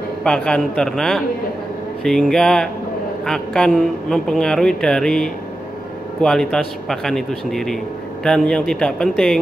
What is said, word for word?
pakan ternak, sehingga akan mempengaruhi dari kualitas pakan itu sendiri. Dan yang tidak penting,